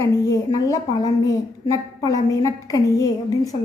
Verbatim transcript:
கனியே நல்ல பழமே நட்பழமே நற்கனியே அப்படின்னு சொல்லுவாங்க.